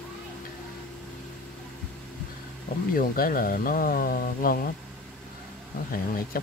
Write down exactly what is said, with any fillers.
Bấm vô cái là nó ngon lắm. Nó hàng này chắc